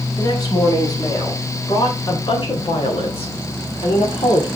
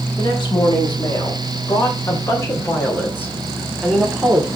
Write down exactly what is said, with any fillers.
The next morning's mail brought a bunch of violets and an apology